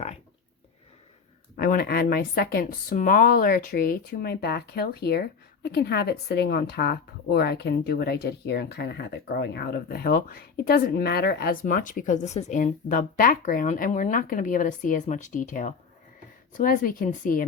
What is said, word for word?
by. I want to add my second smaller tree to my back hill here. I can have it sitting on top, or I can do what I did here and kind of have it growing out of the hill. It doesn't matter as much because this is in the background and we're not going to be able to see as much detail. So as we can see, I'm